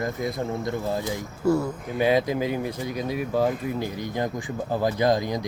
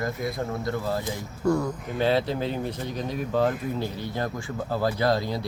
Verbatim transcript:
ਫਿਰ ਸਾਨੂੰ ਅੰਦਰ ਆਵਾਜ਼ ਆਈ ਤੇ ਮੈਂ ਤੇ ਮੇਰੀ ਮਿਸਜ ਕਹਿੰਦੇ ਵੀ ਬਾਹਰ ਕੋਈ ਨੇਰੀ ਜਾਂ ਕੁਝ ਆਵਾਜ਼ਾਂ ਆ ਰਹੀਆਂ।